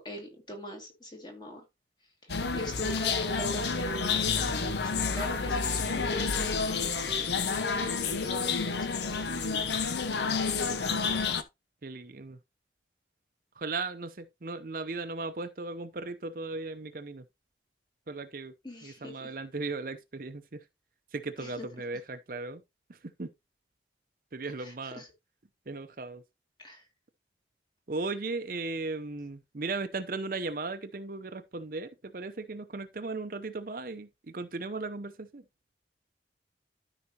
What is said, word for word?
él, Tomás se llamaba. Esto Qué lindo. Ojalá, no sé, no, la vida no me ha puesto algún perrito todavía en mi camino. Ojalá que quizás más adelante viva la experiencia. Sé que estos gatos me dejan, claro. Serían los más enojados. Oye, eh, mira, me está entrando una llamada que tengo que responder. ¿Te parece que nos conectemos en un ratito más y, y continuemos la conversación?